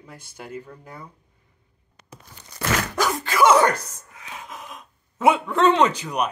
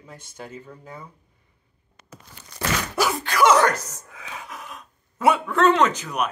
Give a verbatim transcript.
My study room now? Of course! What room would you like?